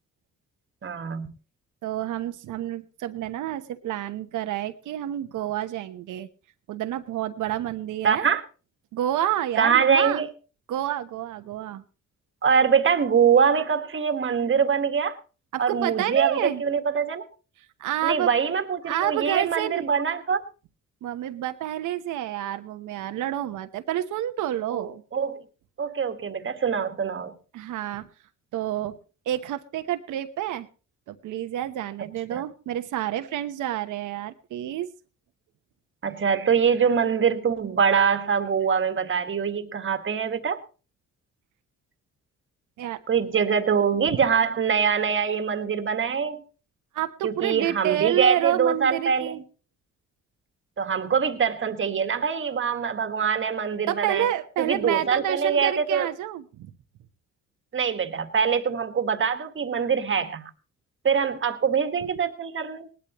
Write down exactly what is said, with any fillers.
हाँ। तो हम हम सब ने ना ऐसे प्लान करा है कि हम गोवा जाएंगे। उधर ना बहुत बड़ा मंदिर है। कहाँ? गोवा यार, कहाँ गोवा। जाएंगे? गोवा गोवा गोवा। और बेटा गोवा में कब से ये मंदिर बन गया? और आपको पता मुझे नहीं अभी है? तक क्यों नहीं पता चला? आप नहीं, वही मैं पूछ रही हूँ, आप ये घर से मंदिर बना कब? मम्मी ब- पहले से है यार, मम्मी यार लड़ो मत है, पहले सुन तो लो। ओ, ओके ओके ओके बेटा, सुनाओ सुनाओ। हाँ, तो एक हफ्ते का ट्रिप है, तो प्लीज यार जाने दे दो। अच्छा। मेरे सारे फ्रेंड्स जा रहे हैं यार, प्लीज। अच्छा, तो ये जो मंदिर तुम बड़ा सा गोवा में बता रही हो, ये कहाँ पे है बेटा? यार कोई जगह तो होगी जहाँ नया नया ये मंदिर बना है। आप तो पूरे क्योंकि हम भी डिटेल गए ले रहे थे हो दो साल मंदिर की। पहले। तो हमको भी दर्शन चाहिए ना भाई, वहां भगवान है, मंदिर तो बना है। पहले क्योंकि पहले दो मैं तो साल पहले दर्शन गए थे करके तो। आ जाऊं। नहीं बेटा, पहले तुम हमको बता दो कि मंदिर है कहाँ, फिर हम आपको भेज देंगे दर्शन करने।